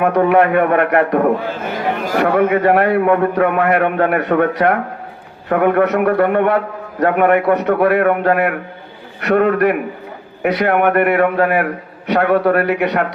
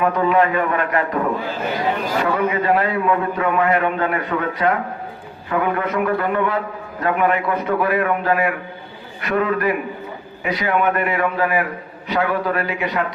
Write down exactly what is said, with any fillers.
রহমাতুল্লাহি ওয়া বারাকাতুহু। সকলকে জানাই পবিত্র মাহে রমজানের শুভেচ্ছা। সকলকে অসংখ্য ধন্যবাদ যে আপনারা এই কষ্ট করে রমজানের শুরুর দিন এসে আমাদের এই রমজানের স্বাগত র্যালিকে